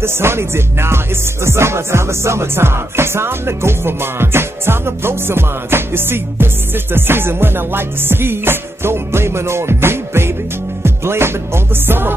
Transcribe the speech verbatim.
this honey dip, nah, it's the summertime, the summertime. Time to go for mine, time to blow some minds. You see, this is the season when I like to skis. Don't blame it on me, baby, blame it on the summer.